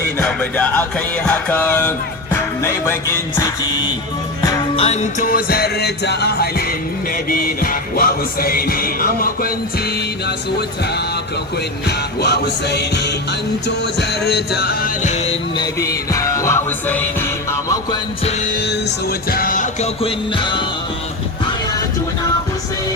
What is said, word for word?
da aka yi hakan mai bakin ciki an tozarta ahalin nabina wa Husaini a makwanci na su wuta ka kunna wa Husaini an tozarta ahalin nabina wa Husaini a makwancin su wuta ka kunna ayatuna Husaini